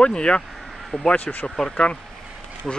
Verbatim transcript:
Сьогодні я побачив, що паркан вже